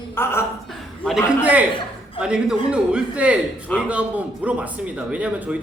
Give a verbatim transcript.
아, 아. 아니 근데 아니 근데 오늘 올 때 저희가 한번 물어봤습니다. 왜냐면 저희